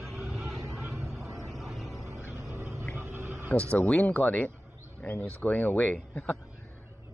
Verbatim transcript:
Because the wind got it and it's going away.